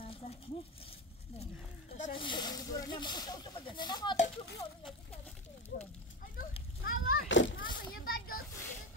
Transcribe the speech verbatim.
I know. Mama, Mama, you better go.